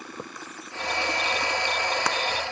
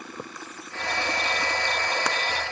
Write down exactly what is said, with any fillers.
(no speech)